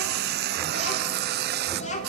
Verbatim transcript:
Yeah.